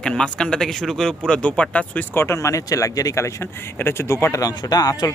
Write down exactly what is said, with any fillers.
মাঝখানটা থেকে শুরু করে পুরো দোপাট্টা সুইস কটন মানে হচ্ছে লাক্সারি কালেকশন। এটা হচ্ছে দোপাট্টার অংশটা। আঁচল